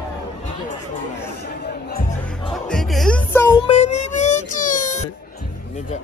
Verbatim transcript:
Nigga, it's so many bitches. Nigga.